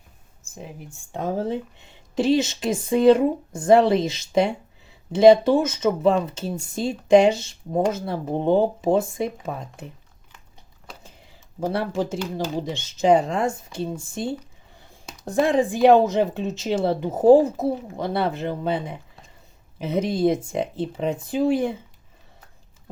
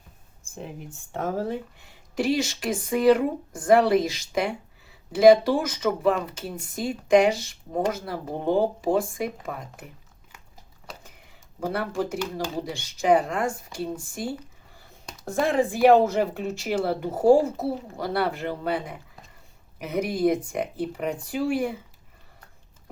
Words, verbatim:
Це відставили. Трішки сиру залиште, для того, щоб вам в кінці теж можна було посипати. Бо нам потрібно буде ще раз в кінці. Зараз я вже включила духовку, вона вже в мене гріється і працює.